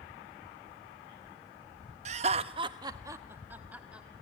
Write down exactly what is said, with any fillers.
(no speech)